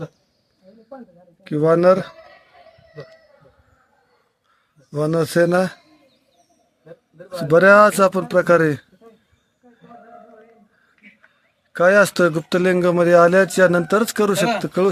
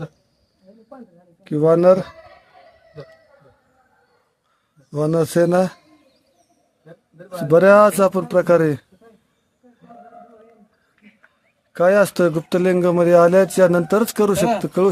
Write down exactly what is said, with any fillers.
की वानर वानरसेना बऱ्याच आपण प्रकारे काय असतं गुप्तलिंग मध्ये आल्याच्या नंतरच करू शकतो कळू